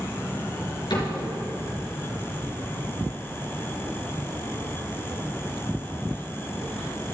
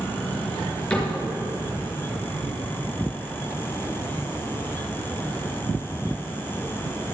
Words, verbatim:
(no speech)